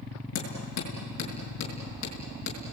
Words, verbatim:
(no speech)